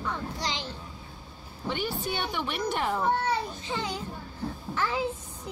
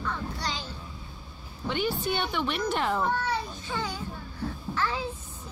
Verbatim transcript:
Okay. What do you see out the window? Okay. I see.